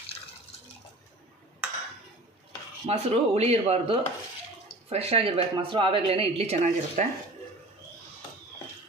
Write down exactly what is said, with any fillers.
ಮೊಸರು ಹುಳಿ ಇರಬಾರ್ದು, ಫ್ರೆಶ್ ಆಗಿರ್ಬೇಕು ಮೊಸರು, ಆವಾಗಲೇ ಇಡ್ಲಿ ಚೆನ್ನಾಗಿರುತ್ತೆ.